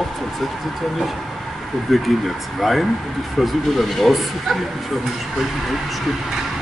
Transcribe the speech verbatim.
Tatsächlich sitzt er nicht. Und wir gehen jetzt rein und ich versuche dann rauszukriegen. Ich habe ein Gespräch mit einem Stück